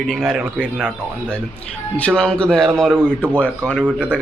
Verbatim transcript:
വീഡിയോയും കാര്യങ്ങളൊക്കെ വരുന്ന കേട്ടോ. എന്തായാലും ഇൻഷാ അല്ലാഹ് നമുക്ക് നേരെ ഓരോ വീട്ടിൽ പോയേക്കാം. അവരുടെ വീട്ടിലത്തെ